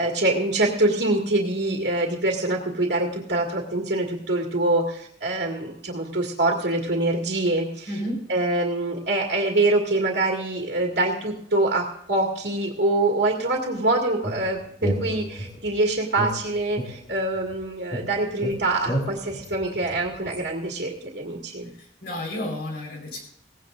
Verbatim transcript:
ehm, c'è un certo limite di ehm, di persone a cui puoi dare tutta la tua attenzione, tutto il tuo ehm, diciamo il tuo sforzo, le tue energie. Mh-mh. Ehm, è è vero che magari, ehm, dai tutto a pochi o o hai trovato un modo in q ehm, per cui ti riesce facile, uhm, dare priorità a qualsiasi tuo amico e anche una grande cerchia di amici? No, io ho una grande ce